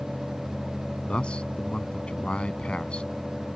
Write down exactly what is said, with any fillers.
Thus the month of July passed.